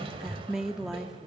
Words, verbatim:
that made life